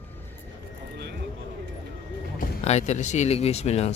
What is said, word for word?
అయితే sili guys bilang